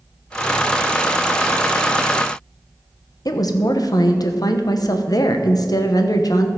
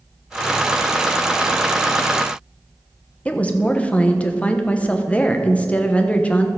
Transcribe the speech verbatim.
It was mortifying to find myself there instead of under John